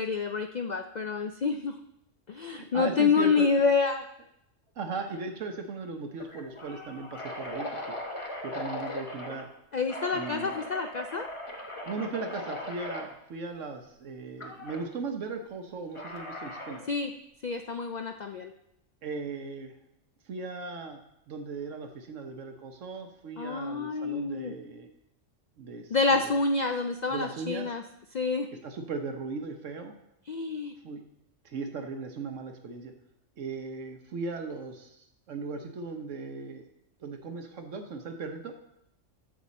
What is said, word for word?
serie de Breaking Bad, pero en sí no, no ah, tengo ni idea. Ajá, y de hecho ese fue uno de los motivos por los cuales también pasé por ahí, porque yo también vi Breaking Bad. ¿Viste a la casa? ¿Fuiste a la casa? No, no fui a la casa, fui a, fui a las... Eh, me gustó más Better Call Saul, no sé si has visto el spin. Sí, sí, está muy buena también. Eh, fui a donde era la oficina de Better Call Saul, fui Ay. al salón de... De, de las uñas, donde estaban las, las chinas, sí. Está súper derruido y feo. Fui, sí, está horrible, es una mala experiencia. Eh, fui a los, al lugarcito donde, donde comes hot dogs, donde está el perrito.